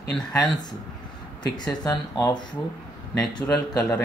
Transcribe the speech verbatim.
enhance fixation of natural color